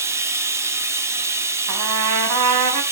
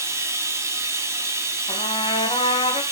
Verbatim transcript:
(no speech)